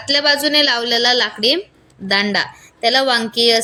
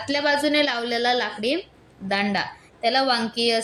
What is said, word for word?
आतल्या बाजूने लावलेला लाकडी दांडा त्याला वांकी